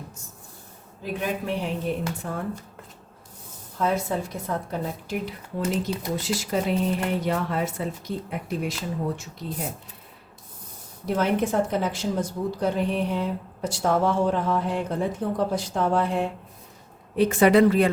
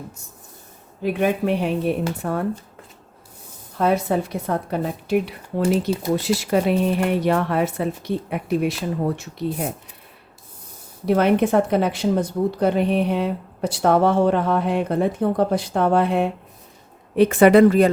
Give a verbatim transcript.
Regret में है ये इंसान, हायर सेल्फ के साथ कनेक्टेड होने की कोशिश कर रहे हैं या हायर सेल्फ की एक्टिवेशन हो चुकी है। डिवाइन के साथ कनेक्शन मजबूत कर रहे हैं, पछतावा हो रहा है, गलतियों का पछतावा है, एक सडन रियल